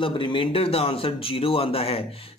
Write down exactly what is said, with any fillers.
मतलब रिमाइंडर दा answer zero आंदा है।